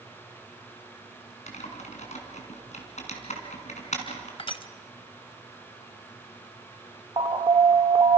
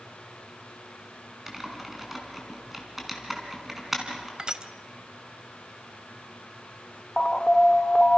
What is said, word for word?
(no speech)